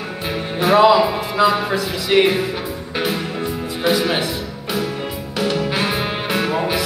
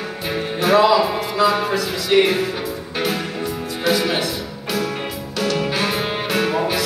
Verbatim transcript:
You're wrong. It's not Christmas Eve. It's Christmas.